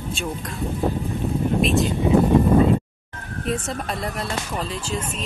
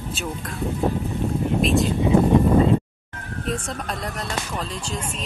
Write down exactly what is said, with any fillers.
joke PG, ये सब अलग अलग कॉलेजेस